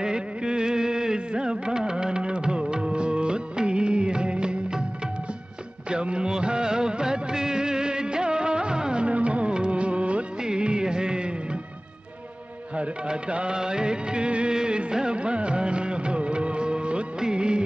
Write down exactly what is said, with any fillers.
एक ज़बान होती है जब मोहब्बत जवान होती है, हर अदा एक ज़बान होती